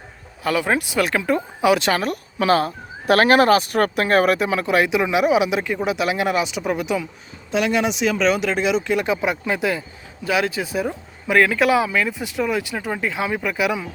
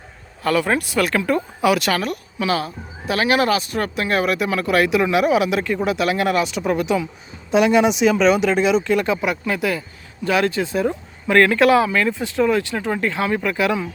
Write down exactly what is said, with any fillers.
Hello friends, welcome to our channel. మన తెలంగాణ రాష్ట్ర వ్యాప్తంగా ఎవరైతే మనకు రైతులు ఉన్నారో వారందరికీ కూడా తెలంగాణ రాష్ట్ర ప్రభుత్వం, తెలంగాణ సీఎం రేవంత్ రెడ్డి గారు కీలక ప్రకటన అయితే జారీ చేశారు. మరి ఎన్నికల మేనిఫెస్టోలో ఇచ్చినటువంటి హామీ ప్రకారం